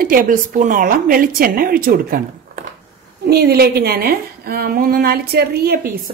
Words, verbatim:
Table സ്പൂണോളം വെളിച്ചെണ്ണ ഒഴിച്ചു കൊടുക്കണം. ഇനി ഇതിലേക്ക് ഞാൻ മൂന്ന് നാല് ചെറിയ പീസ്